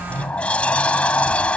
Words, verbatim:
(no speech)